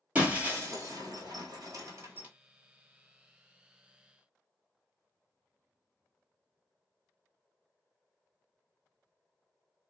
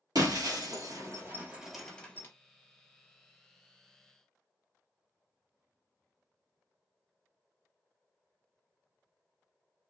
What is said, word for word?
(no speech)